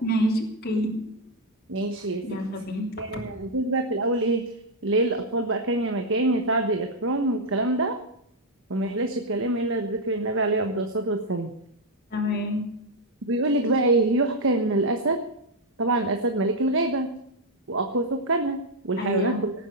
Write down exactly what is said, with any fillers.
ماشي. ماشي يا يلا ستي. بينا. آه، المفروض بقى في الاول ايه، اللي هي الاطفال بقى كان يا مكان يساعد الاكرام والكلام ده، وما يحلاش الكلام الا بذكر النبي عليه افضل الصلاه والسلام. تمام. بيقول لك بقى ايه، يحكى ان الاسد، طبعا الاسد ملك الغابه واقوى سكانها والحيوانات ايوه. كلها